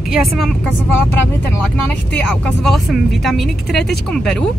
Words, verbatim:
Já jsem vám ukazovala právě ten lak na nehty a ukazovala jsem vitamíny, které teď beru.